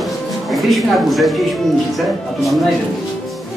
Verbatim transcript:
Jak byliśmy na górze, widzieliśmy ulicę, a tu mam najlepiej.